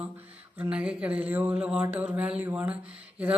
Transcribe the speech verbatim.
ஒரு நகை கடையிலையோ இல்லை வாட் எவர் வேல்யூவான ஏதாவது